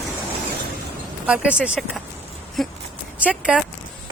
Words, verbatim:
Arkadaşlar şaka. Şaka.